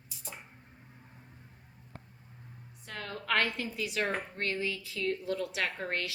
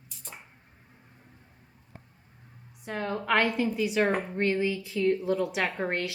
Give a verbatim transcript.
So I think these are really cute little decorations.